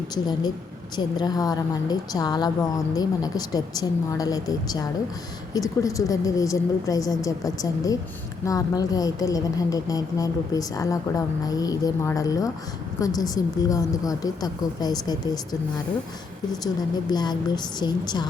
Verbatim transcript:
చూడండి చంద్రహారం అండి, చాలా బాగుంది. మనకి స్టెప్ చైన్ మోడల్ అయితే ఇచ్చాడు. ఇది కూడా చూడండి రీజనబుల్ ప్రైస్ అని చెప్పొచ్చండి. నార్మల్గా అయితే eleven hundred ninety nine rupees అలా కూడా ఉన్నాయి. ఇదే మోడల్లో కొంచెం సింపుల్గా ఉంది కాబట్టి తక్కువ ప్రైస్కి అయితే ఇస్తున్నారు. ఇది చూడండి బ్లాక్ బీడ్స్ చైన్, చాలా